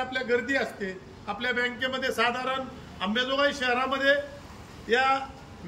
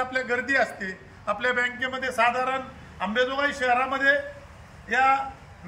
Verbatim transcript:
आपल्या गर्दी असते। आपल्या बँकेमध्ये साधारण अंबेजोगाई शहरामध्ये या